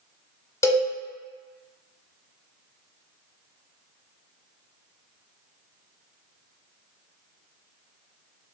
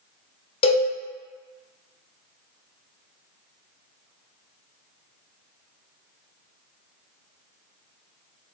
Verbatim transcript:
(no speech)